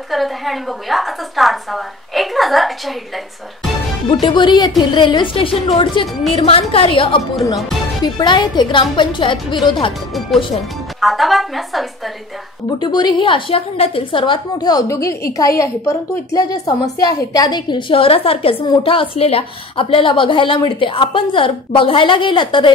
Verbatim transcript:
करत आहे आणि बघूया आजचा स्टार सवार एक नजर आजच्या हेडलाईन्सवर। बुटेबोरी येथील रेल्वे स्टेशन रोडचे निर्माण कार्य अपूर्ण, पिपळा येथे ग्रामपंचायत विरोधात उपोषण। आता बातम्या सविस्तररित्या। बुटेबोरी ही आशिया खंडातील सर्वात मोठी औद्योगिक इकाई आहे, परंतु इथल्या ज्या समस्या आहेत त्या देखील शहरासारख्याच मोठ्या असलेल्या आपल्याला बघायला मिळते। आपण जर बघायला गेला तर